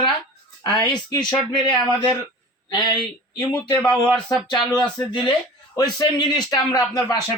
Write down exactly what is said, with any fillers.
screenshot মেরে আমাদের ইমুতে বা হোয়াটসঅ্যাপ চালু আছে দিলে ওই সেম জিনিসটা আমরা আপনার বাসায়